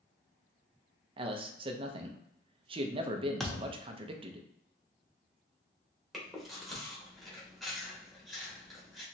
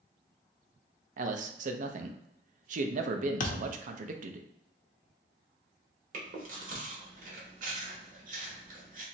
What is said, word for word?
Alice said nothing. She had never been so much contradicted.